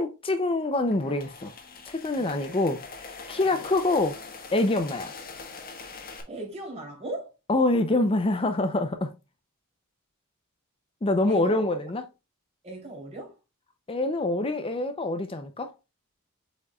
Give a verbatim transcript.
찍은 거는 모르겠어. 최근은 아니고 키가 크고 애기 엄마야. 애기 엄마라고? 어, 애기 엄마야. 나 너무 애가 어려운 거 냈나? 애가 어려? 애는 어리 애가 어리지 않을까?